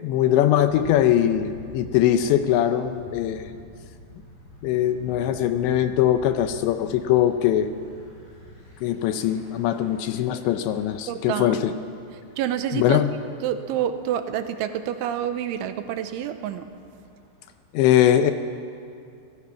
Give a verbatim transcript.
muy dramática y, y triste, claro. Eh, eh, no deja de ser un evento catastrófico que, que, pues sí, mató muchísimas personas. Qué Total. fuerte. Yo no sé si tú, Bueno, tú- tú- tú- a ti te ha tocado vivir algo parecido o no. eh,